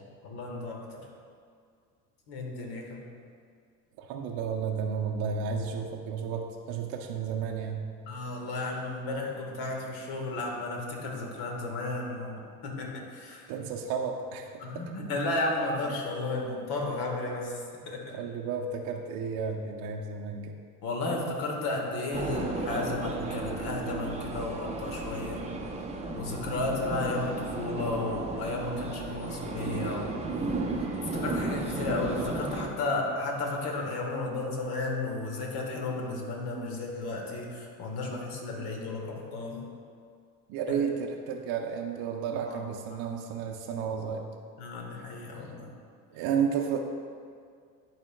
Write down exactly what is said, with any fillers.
والله انت اكتر. ايه الدنيا كده؟ الحمد لله والله تمام والله انا عايز اشوفك كده اشوفك ما شفتكش من زمان يعني. اه والله يا عم، امبارح كنت قاعد في الشغل عمال افتكر ذكريات زمان و... تنسى اصحابك. لا يا عم ما اقدرش والله، مضطر اعمل ايه بس. قال لي بقى افتكرت ايه يعني من ايام زمان كده. والله افتكرت قد ايه الحياة زمان كانت اهدى من كده وابطأ شوية، وذكريات بقى ايام الطفولة وايام ما كانش فيه مسؤولية و... افتكرت حاجات كتير قوي، افتكرت حتى حتى فاكر ايام رمضان زمان وازاي كانت حلوة بالنسبة لنا، مش زي دلوقتي ما كناش بنحس لا بالعيد ولا رمضان. يا ريت يا ريت ترجع الايام دي والله الواحد كان بيستناها من السنه للسنه وهو صغير. اه دي حقيقة والله. يعني انت ف...